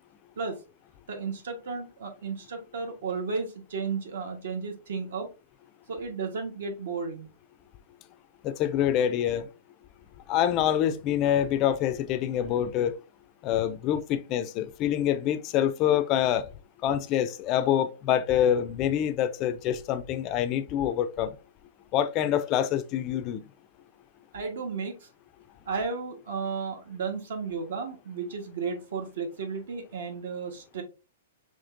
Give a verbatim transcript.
Plus, the instructor uh, instructor always change uh, changes thing up, so it doesn't get boring. That's a great idea. I've always been a bit of hesitating about uh, uh, group fitness, feeling a bit self uh, conscious about, but uh, maybe that's uh, just something I need to overcome. What kind of classes do you do? I do mix. I have uh, done some yoga, which is great for flexibility and uh, strength